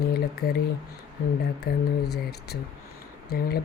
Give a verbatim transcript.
ഇലക്കറി ഉണ്ടാക്കാമെന്ന് വിചാരിച്ചു. ഞങ്ങൾ